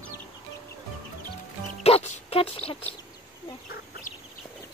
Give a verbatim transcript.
Catch, catch, catch. Yeah.